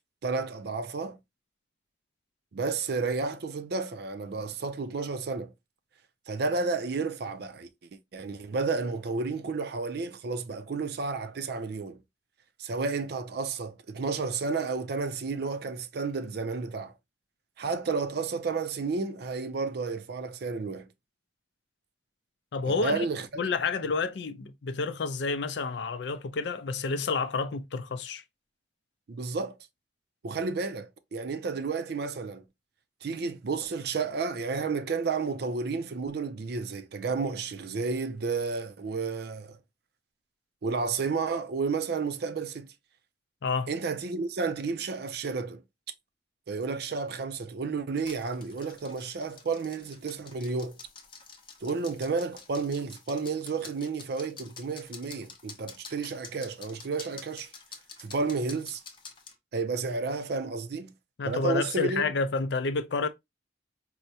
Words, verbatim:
ثلاث اضعافها، بس ريحته في الدفع، انا بقسط له اتناشر سنه. فده بدأ يرفع بقى، يعني بدأ المطورين كله حواليه خلاص بقى كله يسعر على تسعة مليون، سواء انت هتقسط اتناشر سنة او تمن سنين اللي هو كان ستاندرد زمان بتاعه. حتى لو هتقسط تمن سنين هي برضه هيرفع لك سعر الوحدة. طب هو فده ليه اللي كل حاجة دلوقتي بترخص زي مثلا العربيات وكده، بس لسه العقارات ما بترخصش؟ بالظبط. وخلي بالك يعني انت دلوقتي مثلا تيجي تبص الشقة، يعني احنا بنتكلم ده عن المطورين في المدن الجديدة زي التجمع، الشيخ زايد، آه، و... والعاصمة، ومثلا مستقبل سيتي. اه. انت هتيجي مثلا تجيب شقة في شيراتون، فيقول لك الشقة بخمسة، تقول له ليه يا عم؟ يقول لك طب ما الشقة في بالم هيلز بتسعة مليون. تقول له انت مالك في بالم هيلز؟ بالم هيلز واخد مني فوائد تلتمية في المية، انت بتشتري شقة كاش، انا بشتريها شقة كاش في بالم هيلز هيبقى سعرها، فاهم قصدي؟ هتبقى نفس ثلاثة ونص مليون. الحاجة، فانت ليه بتقارن؟